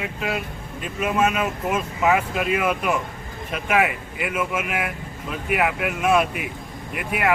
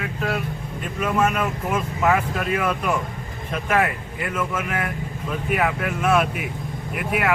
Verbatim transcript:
collector ડિપ્લોમાનો course pass કર્યો હતો છતાંય એ લોકોને ભરતી આપેલ ન હતી, જેથી